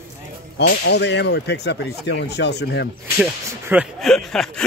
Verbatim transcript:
All, all the ammo he picks up and he's stealing shells from him. Yeah, right.